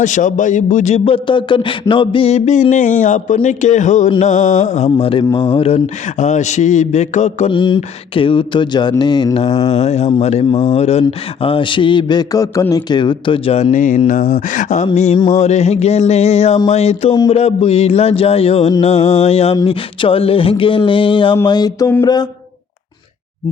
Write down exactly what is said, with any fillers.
সবাই বুঝব তখন নবী বিনে আপন কেহ না। আমার মরণ আসিবে কখন কেউ তো জানে না, আমার মরণ আসিবে কখন কেউ তো জানে না। আমি মরে গেলে আমায় তোমরা বুইলা যায়ও না, আমি চলে গেলে আমায় তোমরা